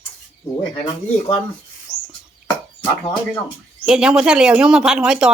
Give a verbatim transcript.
โอ้ยให้ลังดีก่อนผัดหอยพี่น้องเฮ็ดหยังบ่ทันแล้วยังมาผัดหอยต่อ